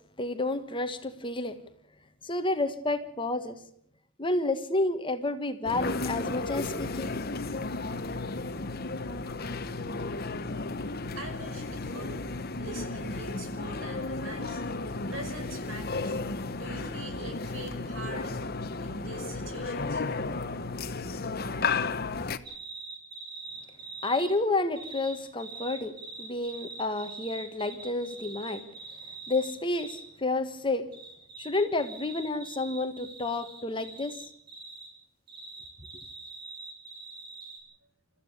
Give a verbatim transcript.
They don't rush to feel it, so they respect pauses. Will listening ever be valid as much as speaking? I wish it would. Listening needs more than advice. Presence matters. Do you feel like being hard in these situations? I do, and it feels comforting. Being uh, here lightens the mind. This space feels safe. Shouldn't everyone have someone to talk to like this?